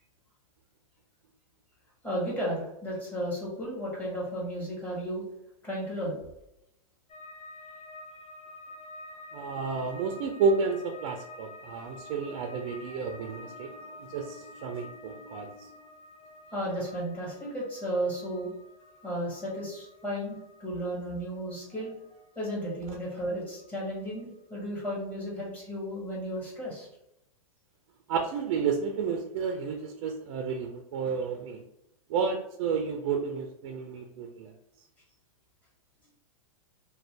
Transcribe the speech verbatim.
Uh, guitar. That's uh, so cool. What kind of uh, music are you trying to learn? Uh, mostly folk and some classic rock. Uh, I'm still at the very uh, beginner stage, just strumming for chords. Uh, that's fantastic. It's uh, so uh, satisfying to learn a new skill, isn't it? Even if uh, it's challenging. Uh, Do you find music helps you when you're stressed? Absolutely, listening to music is a huge stress uh, reliever for me. What's uh, you go to music when you need to relax?